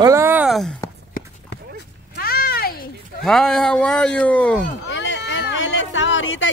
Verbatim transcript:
Hola. Hi. Hi, how are you? Él, él, él estaba ahorita